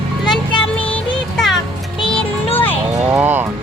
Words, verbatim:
มันจะมีที่ตักดินด้วยอ๋อ